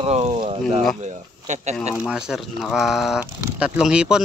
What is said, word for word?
Oh, dami ah. Yung mga master, naka tatlong hipon.